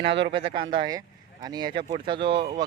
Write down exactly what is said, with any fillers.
तीन हजार रुपयाचा कांदा आहे आणि याच्या पुढचा जो